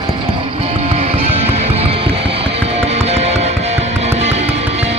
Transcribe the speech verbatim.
(no speech)